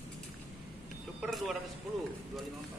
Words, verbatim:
Super dua ratus sepuluh, dua ratus lima puluh empat.